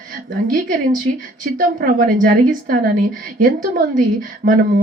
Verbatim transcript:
అంగీకరించి చిత్తం ప్రభువా నేను జరిగిస్తానని ఎంతమంది మనము